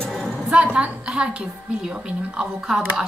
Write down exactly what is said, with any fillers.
Zaten herkes biliyor benim avokado